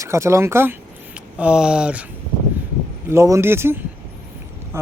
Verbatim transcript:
কাঁচা লঙ্কা আর লবণ দিয়েছি।